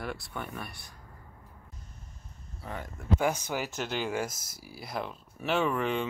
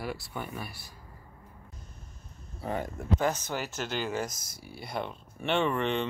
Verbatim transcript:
That looks quite nice. Alright, the best way to do this, you have no room.